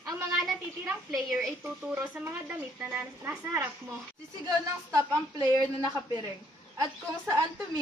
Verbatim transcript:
Ang mga natitirang player ay tuturo sa mga damit na nasa harap mo. Sisigaw ng stop ang player na nakapiring. At kung saan tumingin,